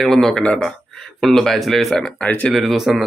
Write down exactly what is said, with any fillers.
നിങ്ങളും നോക്കണ്ട കേട്ടോ, ഫുള്ള് ബാച്ചിലേഴ്സാണ്. ആഴ്ചയിൽ ഒരു ദിവസം